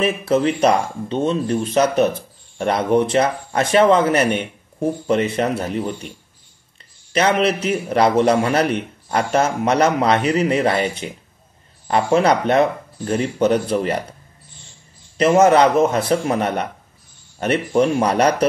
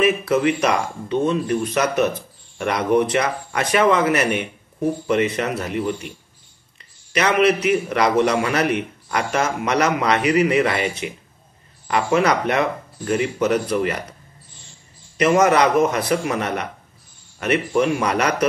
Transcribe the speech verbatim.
एक कविता दोन दिवसातच राघवच्या अशा वागण्याने खूप परेशान झाली होती. त्यामुळे ती राघवला म्हणाली, आता मला माहेरी नाही राहायचे, आपण आपल्या घरी परत जाऊयात. तेव्हा राघव हसत म्हणाला, अरे पण मला तर